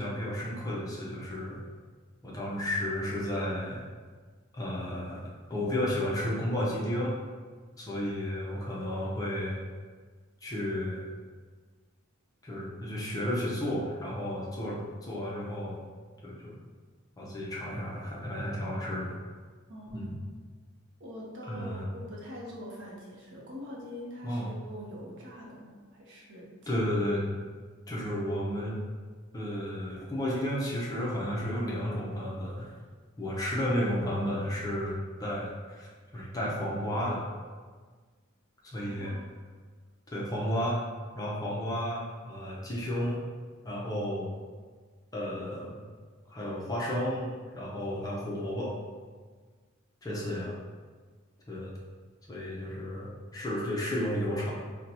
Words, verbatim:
象比较深刻的一次就是我当时是在呃，我比较喜欢吃宫保鸡丁，所以我可能会去就是就学着去做，然后做做完之后就就把自己尝一尝，还还还挺好吃的。嗯哦，我倒嗯，不太做饭，其实宫保鸡丁它是哦，用油炸的吗？还是煎的？对对对，就是我们呃宫保鸡丁其实好像是有两种版本，我吃的那种版本是带就是带黄瓜的，所以哦，对黄瓜，然后黄瓜呃鸡胸，然后呃还有花生，然后还有胡萝卜这四样，对，所以就是是对是用油炒的。